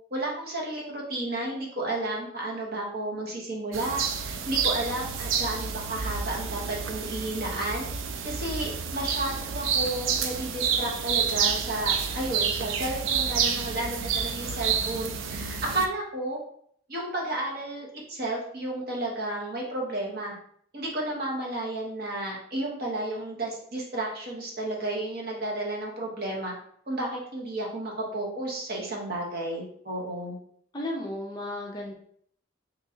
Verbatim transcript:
Wala akong sariling rutina, hindi ko alam paano ba ako magsisimula. Hindi ko alam at gaano ba kahaba ang dapat kong ihinaan. Kasi masyado akong nadi-distract talaga sa, ayun, sa cellphone, lalo na lalo na talaga yung cellphone. Akala ko, yung pag-aaral itself yung talagang may problema. Hindi ko namamalayan na iyon pala yung das distractions talaga, yun yung nagdadala ng problema kung bakit hindi ako maka sa isang bagay, oo. Alam mo magan